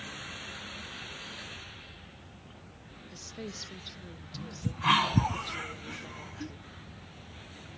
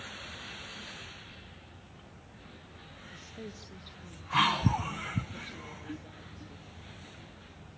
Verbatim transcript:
A space between two segments of the picture lies behind you.